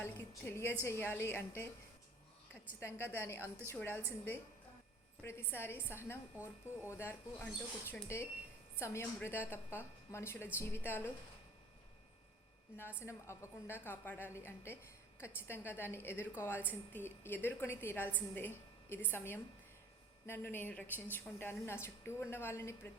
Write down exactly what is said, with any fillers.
వాళ్ళకి తెలియజేయాలి అంటే ఖచ్చితంగా దాని అంతు చూడాల్సిందే. ప్రతిసారి సహనం, ఓర్పు, ఓదార్పు అంటూ కూర్చుంటే సమయం వృధా తప్ప మనుషుల జీవితాలు నాశనం అవ్వకుండా కాపాడాలి అంటే ఖచ్చితంగా దాన్ని ఎదుర్కోవాల్సింది ఎదుర్కొని తీరాల్సిందే. ఇది సమయం. నన్ను నేను రక్షించుకుంటాను. నా చుట్టూ ఉన్న వాళ్ళని